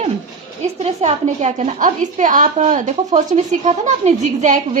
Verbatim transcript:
इस तरह से आपने क्या करना, अब इस पे आप देखो फर्स्ट में सीखा था ना आपने जिगजैग